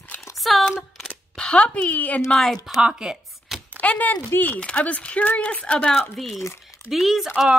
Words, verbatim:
some puppy in my pockets. And then these, I was curious about these. These are